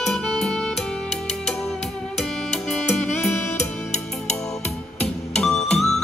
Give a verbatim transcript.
(no speech)